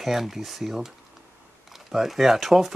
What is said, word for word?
can be sealed. But yeah, twelve